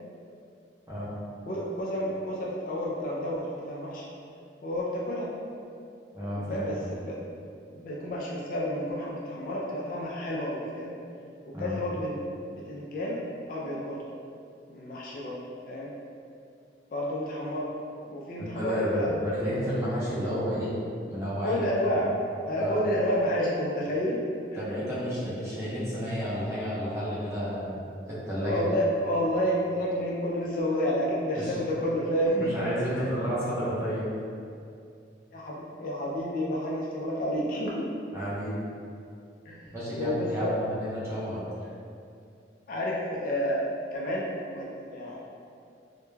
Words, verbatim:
و- وصل وصل القوام بتاع ده والطول بتاع المحشي وبتاكلها. فاهم؟ بس ب... بيكون محشي، بس فعلا لما بيكون ح- متحمرة بتبقى طعمها حلو أوي، فاهم؟ وكلت برضه بت... بتنجان أبيض برضه، محشي برضه، فاهم؟ برضه متحمر، وفي انت متحمر ب- ب- بيبقى داخلين في المحاشي اللي هو ايه، كل منوعين. الأنواع. أنا كل اه. الأنواع المحاشي، أنت متخيل؟ طب ايه، طب مش مش شايلين صينية ولا حاجة ولا حلة كده في التلاجة؟ والله والله رقم إيه كله لسه موجود، يعني أكيد مش مش هتاكل ده كله، فاهم؟ مش عايزين تطلعوا صدقة طيب؟ يا حبيبي يا حبيبي، محدش يتفرج عليك. حبيبي. ماشي، كمل يا وبس عم، بقى. خلينا نشوح اكتر. عارف، آه كمان بت يعني